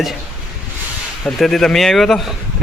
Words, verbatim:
અત્યારથી તમે આવ્યો હતો